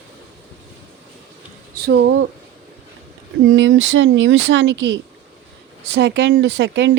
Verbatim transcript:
so నిమిష నిమిషానికి second second